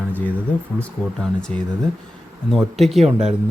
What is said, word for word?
ആണ് ചെയ്തത്, ഫുൾ സ്കോട്ടാണ് ചെയ്തത്. അന്ന് ഒറ്റയ്ക്കേ ഉണ്ടായിരുന്നു.